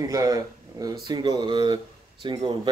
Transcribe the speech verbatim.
Single, single, single